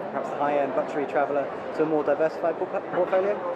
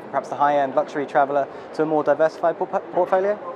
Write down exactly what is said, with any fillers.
perhaps the high-end luxury traveller, to a more diversified por portfolio?